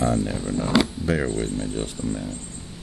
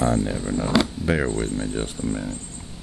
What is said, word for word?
I never know. Bear with me just a minute.